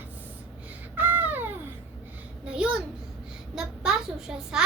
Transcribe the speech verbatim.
Ah! Na yun, napasok siya sa